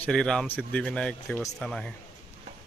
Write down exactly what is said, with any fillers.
श्री राम सिद्धिविनायक देवस्थान आहे।